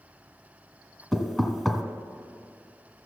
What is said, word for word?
(no speech)